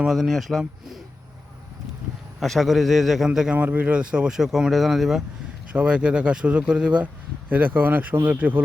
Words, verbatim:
মাঝে নিয়ে আসলাম। আশা করি যে যেখান থেকে আমার ভিডিও অবশ্যই কমেন্টে জানা দিবা, সবাইকে দেখার সুযোগ করে দিবা। এই দেখো অনেক সুন্দর একটি ফুল।